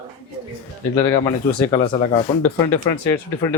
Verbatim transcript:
రెగ్యులర్గా మనం చూసే కలర్స్ అలా కాకుండా డిఫరెంట్ డిఫరెంట్ షేడ్స్ డిఫరెంట్